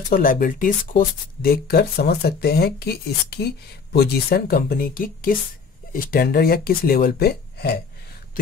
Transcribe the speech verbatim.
और लायबिलिटीज को देखकर समझ सकते हैं कि इसकी पोजीशन कंपनी की किस स्टैंडर्ड या किस लेवल पे है।